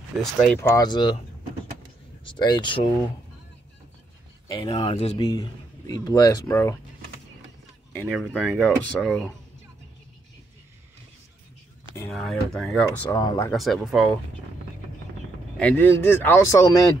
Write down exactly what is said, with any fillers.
Just stay positive, stay true, and uh, just be be blessed, bro, and everything else. So, and uh, everything else. So, uh, like I said before, and this, this also, man,